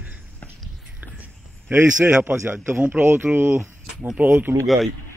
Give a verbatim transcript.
É isso aí, rapaziada. Então vamos para outro, vamos para outro lugar aí.